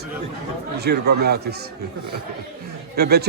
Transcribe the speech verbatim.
žirgo metais. Bet čia